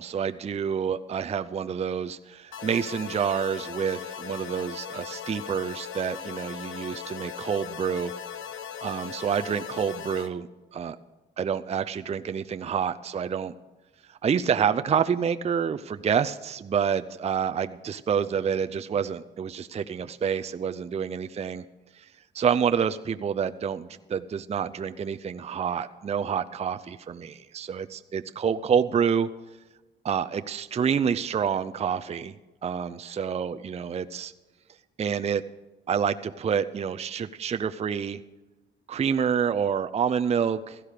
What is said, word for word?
So I do, I have one of those mason jars with one of those uh, steepers that, you know, you use to make cold brew. Um, so I drink cold brew. Uh, I don't actually drink anything hot. So I don't, I used to have a coffee maker for guests, but uh, I disposed of it. It just wasn't, it was just taking up space. It wasn't doing anything. So I'm one of those people that don't, that does not drink anything hot, no hot coffee for me. So it's, it's cold, cold brew, uh, extremely strong coffee. Um, so, you know, it's, and it, I like to put, you know, sugar-free creamer or almond milk